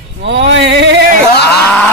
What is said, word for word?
Ôi